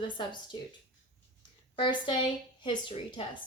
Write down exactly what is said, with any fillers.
the substitute. First day, history test.